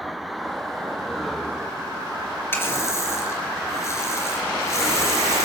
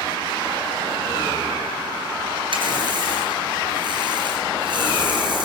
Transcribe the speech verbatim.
(no speech)